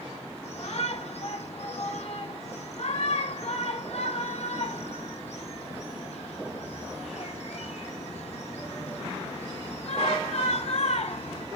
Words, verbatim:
(no speech)